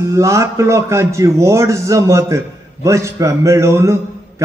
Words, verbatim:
लाख लोकांची व्हड जमत बसपा मेळोवन